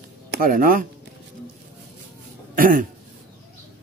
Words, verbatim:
好了呢。